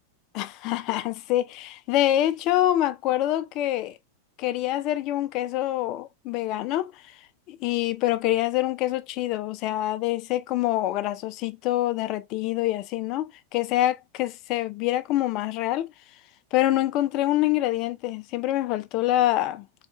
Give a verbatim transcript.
Sí, de hecho, me acuerdo que quería hacer yo un queso vegano, y pero quería hacer un queso chido, o sea, de ese como grasosito derretido y así, ¿no? Que sea, que se viera como más real, pero no encontré un ingrediente, siempre me faltó la